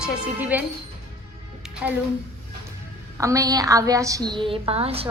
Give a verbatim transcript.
છે સિદ્ધિબેન. હેલો, અમે આવ્યા છીએ પાંચ